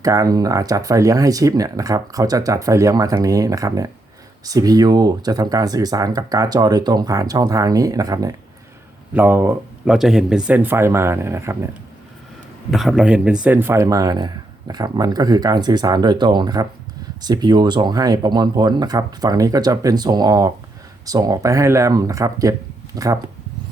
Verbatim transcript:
การจัดไฟเลี้ยงให้ชิปเนี่ยนะครับเขาจะจัดไฟเลี้ยงมาทางนี้นะครับเนี่ย ซี พี ยู จะทำการสื่อสารกับการ์ดจอโดยตรงผ่านช่องทางนี้นะครับเนี่ยเราเราจะเห็นเป็นเส้นไฟมาเนี่ยนะครับเนี่ยนะครับเราเห็นเป็นเส้นไฟมาเนี่ยนะครับมันก็คือการสื่อสารโดยตรงนะครับ ซี พี ยู ส่งให้ประมวลผลนะครับฝั่งนี้ก็จะเป็นส่งออกส่งออกไปให้แรมนะครับเก็บนะครับ